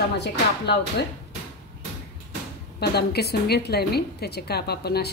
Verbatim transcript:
बदामाचे काप लावतोय. बदाम किसून घेतलाय मी, त्याचे काप आपण